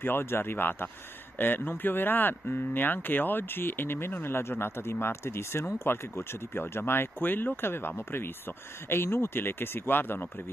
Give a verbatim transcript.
pioggia arrivata. Eh, non pioverà neanche oggi e nemmeno nella giornata di martedì, se non qualche goccia di pioggia, ma è quello che avevamo previsto. È inutile che si guardano previsioni